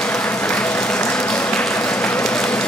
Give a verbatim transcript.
(no speech)